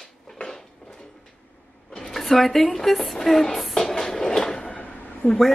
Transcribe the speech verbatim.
So I think this fits well.